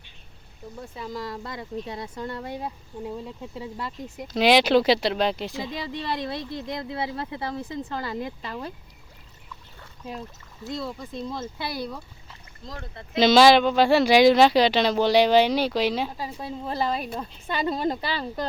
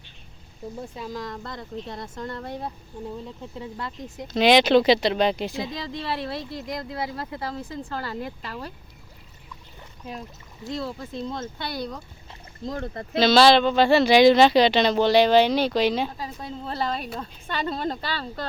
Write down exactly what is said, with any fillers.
તો બસ આમાં બારક વીઘા સણા વાવ્યા અને ઓલે ખેતર જ બાકી છે ને એટલું ખેતર બાકી છે. દેવ દિવાળી વહી ગઈ, દેવ દિવાળી માથે તો અમે સણા નેતા હોય જીવો પછી મોલ થાય એવો મોડું તો થાય. ને મારા પપ્પા છે ને રેડિયો નાખ્યો અટાણે બોલાવાય નહીં કોઈને, અટાણે કોઈને બોલાવાય ન સાનું મનું કામ કર.